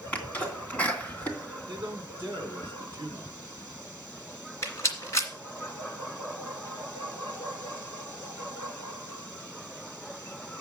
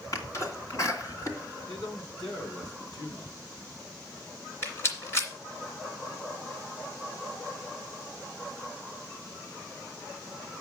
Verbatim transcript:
They don't dare with it, you know.